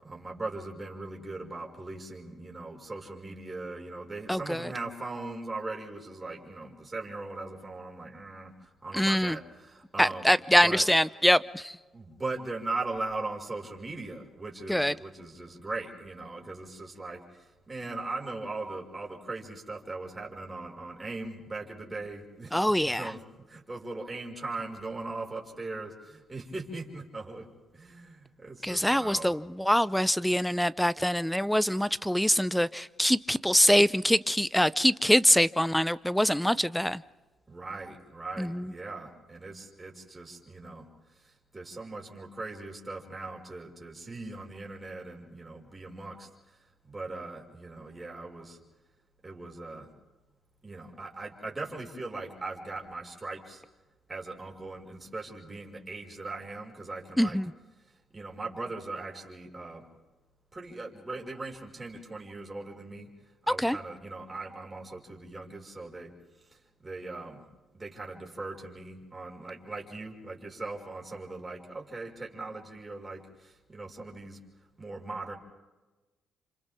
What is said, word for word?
Um, my brothers have been really good about policing, you know, social media. You know, they oh, some good. of them have phones already, which is like, you know, the seven-year-old has a phone. I'm like, mm, I don't know mm. about that. Um, I, I, yeah, I understand. Yep. But they're not allowed on social media, which is good. which is just great, you know, because it's just like, man, I know all the all the crazy stuff that was happening on, on AIM back in the day. Oh yeah. those, those little AIM chimes going off upstairs, you know. Because that was the wild west of the internet back then, and there wasn't much policing to keep people safe and keep keep, uh, keep kids safe online. There, there wasn't much of that. Right, right, mm-hmm. yeah, and it's it's just, you know, there's so much more crazier stuff now to to see on the internet and, you know, be amongst. But uh, you know, yeah, I was, it was, uh, you know, I, I, I definitely feel like I've got my stripes as an uncle, and especially being the age that I am, because I can mm-hmm. like. You know, my brothers are actually uh, pretty, uh, they range from ten to twenty years older than me. Okay. Kinda, you know, I'm, I'm also too the youngest, so they they um, they kind of defer to me on, like like you, like yourself, on some of the, like, okay, technology, or like, you know, some of these more modern